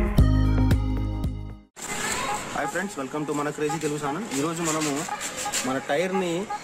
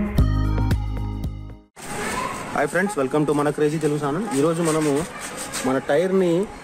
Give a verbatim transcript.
Hi friends, welcome to మన crazy Telugu channel. ఈరోజు మనము మన టైర్ని